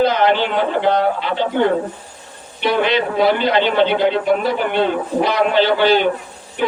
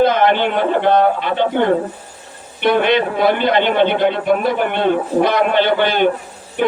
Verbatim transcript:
आणि माझं गाव आता तू तो रेस वाढली आणि माझी गाडी बंद कमी वा माझ्याकडे